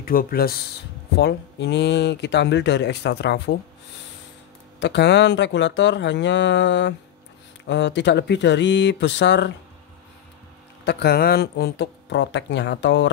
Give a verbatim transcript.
dua belas volt. Ini kita ambil dari ekstra trafo. Tegangan regulator hanya uh, tidak lebih dari besar tegangan untuk proteknya atau